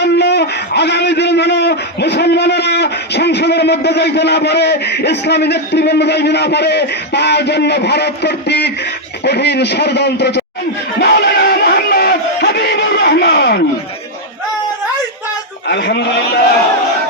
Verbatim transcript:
আগামী দিন যেন মুসলমানেরা সংসদের মধ্যে যাইতে না পারে, ইসলামী নেতৃবৃন্দ যাইতে না পারে, তার জন্য ভারত কর্তৃক কঠিন ষড়যন্ত্র চলছে। মাওলানা মুহাম্মদ হাবিবুর রহমান। আলহামদুলিল্লাহ।